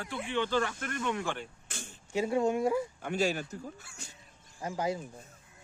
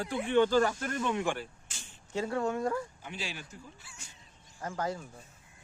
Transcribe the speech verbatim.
তুই কি ও তো রাত্রে বমি করে? কেন করে বমি করে আমি জানি না, তুই কর। আমি পাই না তো।